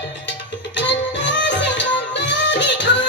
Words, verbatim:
(no speech)